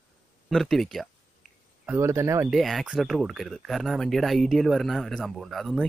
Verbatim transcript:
നിർത്തിവെക്കുക. അതുപോലെ തന്നെ വണ്ടി ആക്സിലേറ്റർ കൊടുക്കരുത്. കാരണം വണ്ടിയുടെ ഐഡിയൽ വരുന്ന ഒരു സംഭവമുണ്ട്, അതൊന്ന്